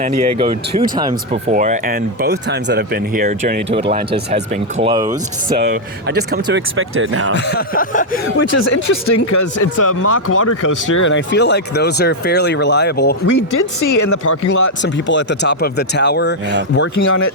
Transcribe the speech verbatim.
San Diego two times before, and both times that I've been here, Journey to Atlantis has been closed, so I just come to expect it now. Which is interesting because it's a mock water coaster, and I feel like those are fairly reliable. We did see in the parking lot some people at the top of the tower yeah. working on it.